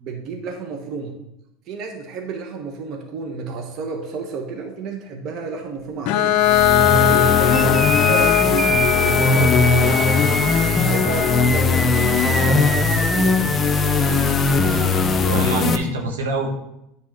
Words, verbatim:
بتجيب لحمة مفرومة. في ناس بتحب اللحمة المفرومة تكون متعصرة بصلصة وكده، وفي ناس بتحبها لحمة مفرومة عادي. ما عنديش تفاصيل قوي.